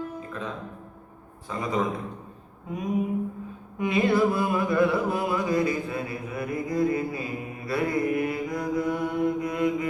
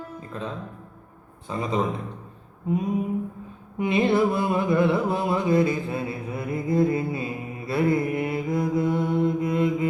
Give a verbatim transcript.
ఇక్కడ సంగతులు ఉంటాయి. నీలవ మగలవ మగరి సని సరి గరి ని గరి గ గ